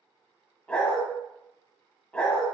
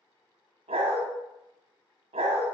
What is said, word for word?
(no speech)